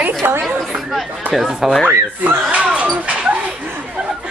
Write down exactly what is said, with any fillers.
Are you killing us? Yeah, this is hilarious.